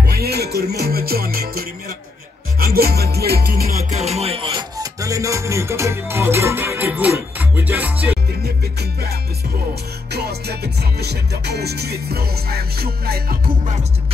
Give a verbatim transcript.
Wanye kuri mama choni kuri mira. I'm going to do it to knock out my art. Darling, nothing you can pick it more. We're not the good. We just chill. Significant rappers more. Cause never selfish and the old street knows. I am shook like a cool rappers to